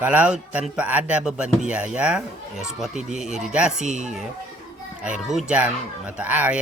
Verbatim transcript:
Kalau tanpa ada beban biaya, ya seperti di irigasi, ya, air hujan, mata air.